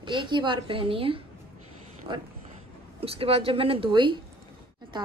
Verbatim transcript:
एक ही बार पहनी है और उसके बाद जब मैंने धोई